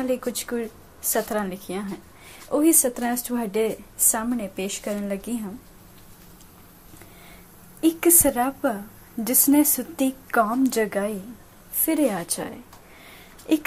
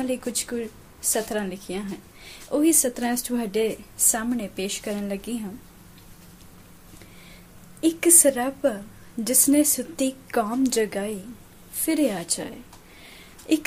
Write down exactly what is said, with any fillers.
ਲਈ ਕੁਝ ਕੁ ਸਤਰਾਂ ਲਿਖੀਆਂ ਹਨ। ਉਹੀ ਸਤਰਾਂ ਤੁਹਾਡੇ ਸਾਹਮਣੇ ਪੇਸ਼ ਕਰਨ ਲੱਗੀ ਹਾਂ। ਇੱਕ ਸਰਬ ਜਿਸਨੇ ਸੁੱਤੀ ਕੌਮ ਜਗਾਈ ਫਿਰ ਆ ਜਾਏ, ਇੱਕ